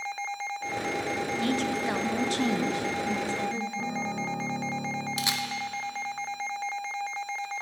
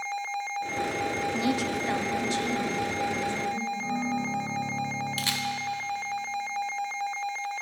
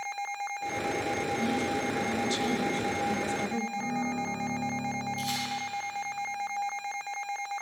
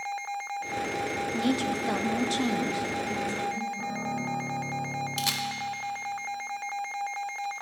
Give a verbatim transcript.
Identificar pontinhos.